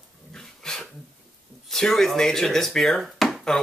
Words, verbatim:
To its oh, nature, beer. this beer